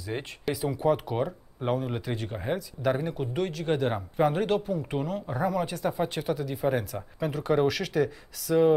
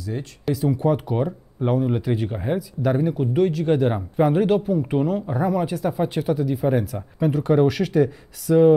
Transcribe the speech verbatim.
Este un quad-core la unu virgulă trei gigahertz, dar vine cu doi giga de RAM. Pe Android opt punct unu, RAM-ul acesta face toată diferența, pentru că reușește să